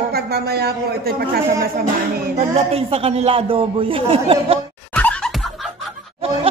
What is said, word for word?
Pag mamaya ko, ito'y pagsasama-samahin. Pagdating sa kanila, adobo yan.